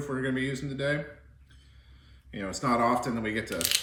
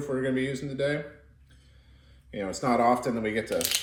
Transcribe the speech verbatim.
we're going to be using today. You know, it's not often that we get to